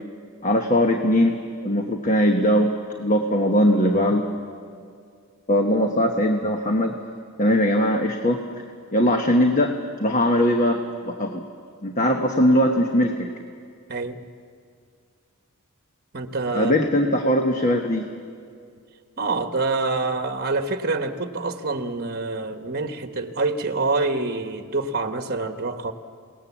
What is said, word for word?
على شهر اتنين المفروض كان هيبدأوا اللي في رمضان اللي بعده. فاللهم صل على سيدنا محمد. تمام يا جماعة قشطة، يلا عشان نبدأ. راحوا عملوا ايه بقى؟ وقفوا. انت عارف اصلا دلوقتي مش ملكك. ايوه ما انت قابلت انت حوارات الشباب دي؟ اه ده على فكرة انا كنت اصلا منحة الاي تي اي دفعة مثلا رقم